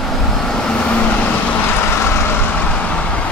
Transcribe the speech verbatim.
(no speech)